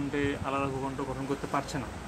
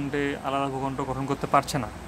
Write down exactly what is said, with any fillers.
আলাদা ভূখণ্ড গঠন করতে পারছে না।